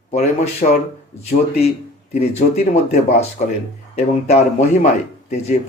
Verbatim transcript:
পরমেশ্বর জ্যোতি, তিনি জ্যোতির মধ্যে বাস করেন এবং তার মহিমায় তেজে